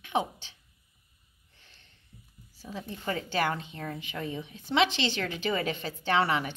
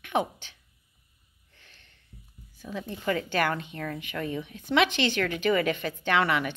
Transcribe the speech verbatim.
out. So let me put it down here and show you. It's much easier to do it if it's down on a